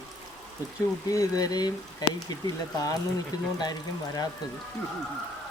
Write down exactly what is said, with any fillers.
കൊച്ചുകുട്ടി ഇതുവരെയും കൈ കിട്ടിയില്ല, താഴ്ന്നു നിൽക്കുന്നതുകൊണ്ടായിരിക്കും വരാത്തത്.